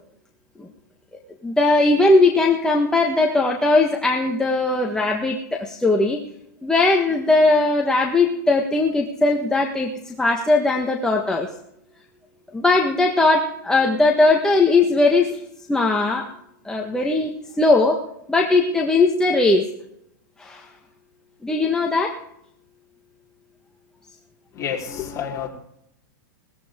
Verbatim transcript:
The even we can compare the tortoise and the rabbit story, where the rabbit uh, think itself that it's faster than the tortoise, but the tot- uh, the turtle is very smart, uh, very slow, but it wins the race. Do you know that? Yes, I know.